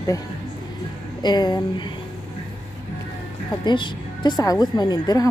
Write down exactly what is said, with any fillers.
به قديش تسعة وثمانين درهم.